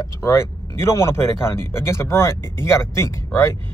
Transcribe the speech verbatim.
right? You don't want to play that kind of defense. Against LeBron, he got to think, right?